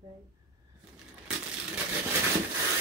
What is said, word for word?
Okay.